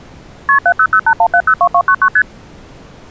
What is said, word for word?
(no speech)